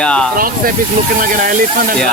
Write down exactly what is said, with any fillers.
Yeah. The frog shape is looking like an elephant and yeah.